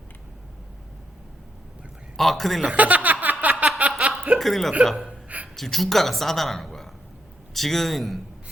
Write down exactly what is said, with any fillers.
아 큰일 났다. 큰일 났다. 지금 주가가 싸다라는 거야. 지금